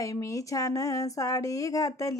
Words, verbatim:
मी छान साडी घातली